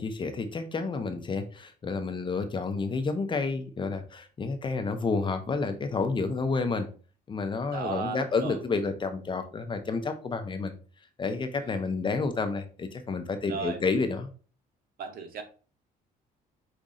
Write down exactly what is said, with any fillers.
chia sẻ thì chắc chắn là mình sẽ, gọi là, mình lựa chọn những cái giống cây, gọi là, những cái cây này nó phù hợp với lại cái thổ dưỡng ở quê mình, nhưng mà nó vẫn Đó, đáp ứng được đúng. cái việc là trồng trọt để mà chăm sóc của ba mẹ mình. Đấy, cái cách này mình đáng lưu tâm này, thì chắc là mình phải tìm hiểu Rồi, kỹ về nó. bạn thử xem.